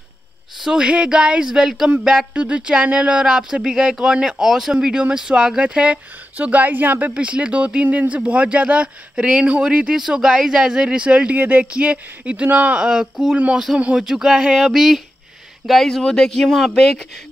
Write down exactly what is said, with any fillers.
So hey guys, welcome back to the channel और आप सभी का एक और नए ऑसम वीडियो में स्वागत है। सो so गाइज, यहाँ पे पिछले दो तीन दिन से बहुत ज़्यादा रेन हो रही थी। So guys, as a result ये देखिए इतना कूल uh, मौसम हो चुका है अभी। गाइज वो देखिए वहाँ पे एक